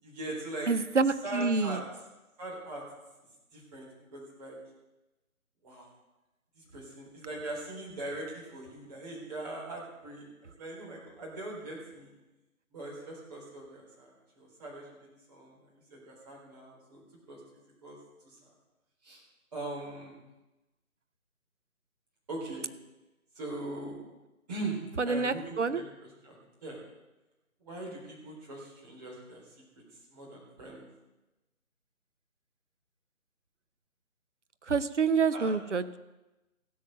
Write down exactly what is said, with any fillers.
You get, so like the sad part, Exactly. sad part is, is different because it's like, wow, this person, it's like they're singing directly for you that, hey, yeah, heartbreak. It's like, oh my god, Adele gets me. But it's just because of we are sad. She was sad when she made the song. Like you said, we are sad now. So two plus two is equals two sad. Um, okay. So For the I'm next moving to the one, next question. Yeah. Why do people trust strangers with their secrets more than friends? because strangers won't judge.